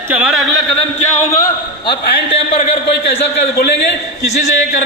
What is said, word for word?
कि हमारा अगला कदम क्या होगा। अब एंड टाइम पर अगर कोई कैसा कर बोलेंगे किसी से ये कर